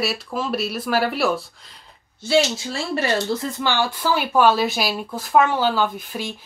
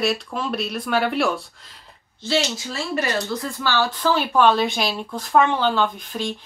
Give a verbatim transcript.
preto com brilhos maravilhoso. Gente, lembrando, os esmaltes são hipoalergênicos, fórmula nove free,